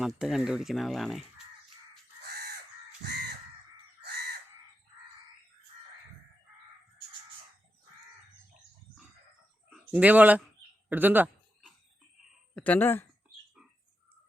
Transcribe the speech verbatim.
മത്ത് കണ്ടുപിടിക്കുന്ന ആളാണേ. എന്തേ പോള് എടുത്തോണ്ടാ എടുത്തോണ്ടാ